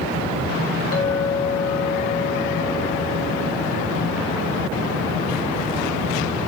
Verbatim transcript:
(no speech)